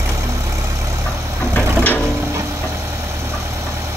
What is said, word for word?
(no speech)